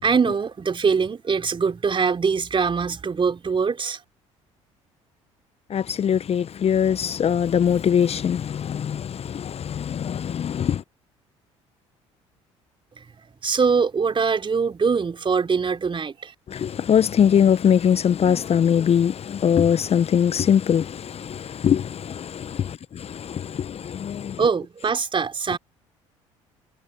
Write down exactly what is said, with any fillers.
I know the feeling. It's good to have these dramas to work towards. Absolutely, it fuels uh, the motivation. So, what are you doing for dinner tonight? I was thinking of making some pasta, maybe uh, something simple. Oh, pasta. Some